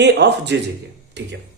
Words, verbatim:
ए of जे जे के, ठीक है।